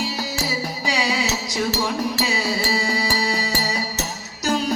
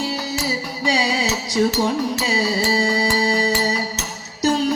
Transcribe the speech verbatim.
വെച്ചുകൊണ്ട്